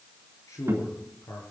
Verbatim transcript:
Sure.